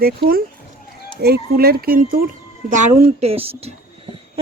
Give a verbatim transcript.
দেখুন এই কুলের কিন্তু দারুণ টেস্ট।